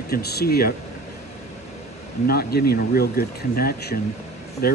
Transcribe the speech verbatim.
You can see I'm not getting a real good connection.